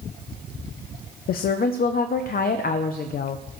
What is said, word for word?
The servants will have retired hours ago.